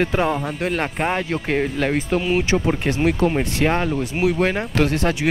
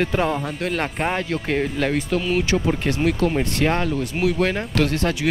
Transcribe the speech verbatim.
trabajando en la calle o que la he visto mucho porque es muy comercial o es muy buena, entonces ayúdenme